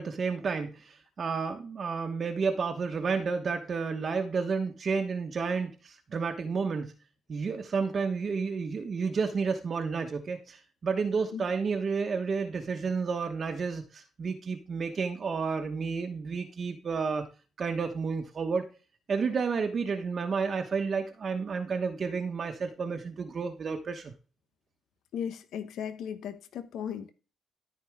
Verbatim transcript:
at the same time, uh, uh, maybe a powerful reminder that uh, life doesn't change in giant dramatic moments. You, sometimes you, you, you just need a small nudge, okay? But in those tiny everyday, everyday decisions or nudges we keep making, or me we keep uh, kind of moving forward, every time I repeat it in my mind, I feel like i'm i'm kind of giving myself permission to grow without pressure. Yes, exactly. That's the point.